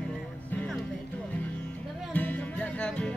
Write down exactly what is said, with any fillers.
Ya kami